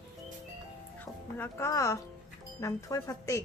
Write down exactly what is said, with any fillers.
แล้วก็นำถ้วยพลาสติก